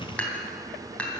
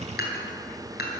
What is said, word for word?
(no speech)